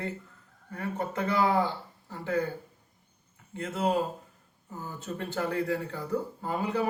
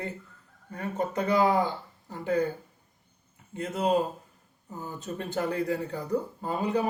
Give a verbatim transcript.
కొత్తగా అంటే ఏదో చూపించాలి ఇదేని కాదు, మామూలుగా